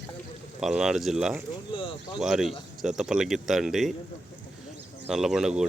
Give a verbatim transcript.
పల్నాడు జిల్లా వారి జతపల్లి గిత్త అండి నల్లబండ గూడెం.